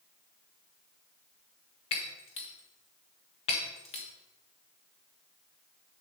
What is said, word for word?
(no speech)